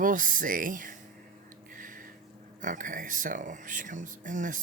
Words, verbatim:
We'll see. Okay, so she comes in this